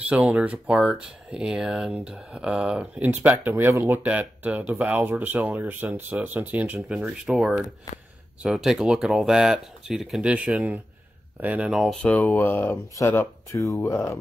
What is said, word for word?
cylinders apart and uh, inspect them. We haven't looked at uh, the valves or the cylinders since uh, since the engine's been restored. So take a look at all that, see the condition, and then also um, set up to um,